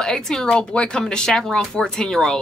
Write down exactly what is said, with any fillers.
eighteen year old boy coming to chaperone fourteen year old.